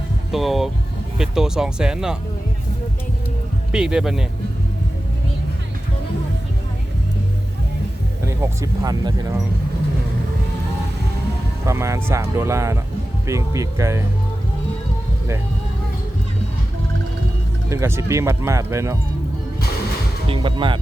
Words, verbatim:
ตัวเป็นตัวสองแสนเนาะปีกได้บัดนี้อันนี้หกสิบพันนะพี่น้องประมาณสามดอลลาร์เนาะปีกปีกไก่เลยถึงกับสิปีมัดมาดเลยเนาะปีกมัดมาด